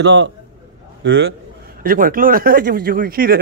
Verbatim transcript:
đó ừ chứ quả luôn chứ mình chưa khi đấy